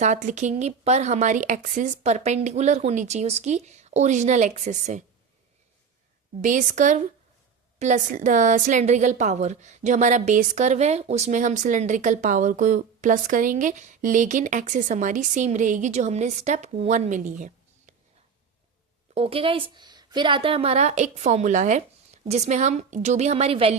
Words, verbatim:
साथ लिखेंगे, पर हमारी एक्सिस परपेंडिकुलर होनी चाहिए उसकी ओरिजिनल एक्सिस से। Base curve plus cylindrical power, जो हमारा बेस कर्व है उसमें हम सिलेंड्रिकल पावर को प्लस करेंगे, लेकिन एक्सिस हमारी सेम रहेगी जो हमने स्टेप वन में ली है। ओके गाइस, फिर आता है हमारा एक फॉर्मूला है जिसमें हम जो भी हमारी वैल्यू